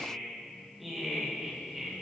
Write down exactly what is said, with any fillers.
(no speech)